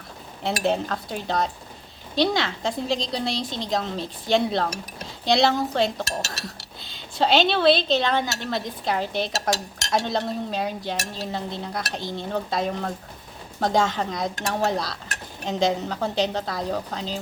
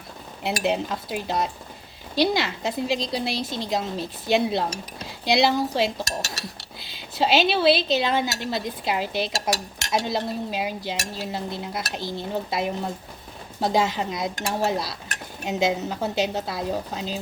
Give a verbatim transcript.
And then, after that, yun na. Tapos, nilagay ko na yung sinigang mix. Yan lang. Yan lang ang kwento ko. So, anyway, kailangan natin madiskarte. Kapag ano lang yung meron dyan, yun lang din ang kakainin. Huwag tayong mag maghahangad ng wala. And then, makontento tayo kung ano yung